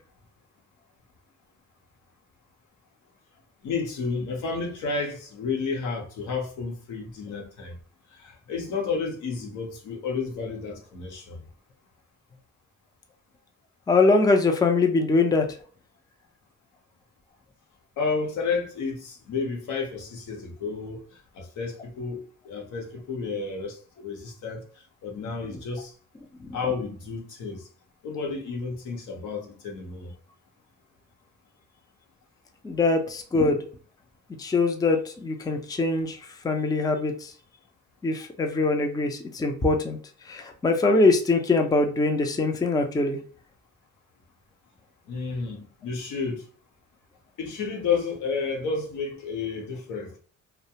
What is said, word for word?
Me too. My family tries really hard to have phone free dinner time. It's not always easy, but we always value that connection. How long has your family been doing that? Um, started it maybe five or six years ago. At first, people at first people were res- resistant, but now it's just how we do things. Nobody even thinks about it anymore. That's good. It shows that you can change family habits if everyone agrees. It's important. My family is thinking about doing the same thing actually. Mm, you should. It really doesn't uh, does make a difference.